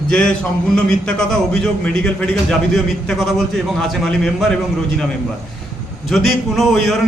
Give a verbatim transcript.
যে সম্পূর্ণ মিথ্যা কথা, অভিযোগ মেডিকেল ফেডিকেল যাবতীয় মিথ্যা কথা বলছে এবং হাশেম আলী মেম্বার এবং রোজিনা মেম্বার। যদি কোনো ওই ধরনের